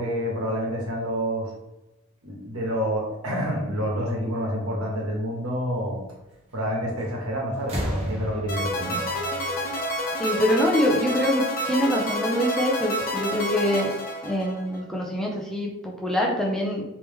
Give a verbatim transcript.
que probablemente sean los, de los, los dos equipos más importantes del mundo, probablemente esté exagerando, ¿sabes? Haciendo lo que yo creo. Sí, pero no, yo, yo creo que tiene razón cuando dice eso. Yo creo que en el conocimiento así popular también